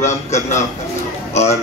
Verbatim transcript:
करना और